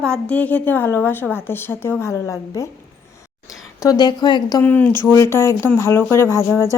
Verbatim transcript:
ভাত দিয়ে খেতে ভালোবাসো, ভাতের সাথেও ভালো লাগবে। তো দেখো একদম ঝোলটা একদম ভালো করে ভাজা ভাজা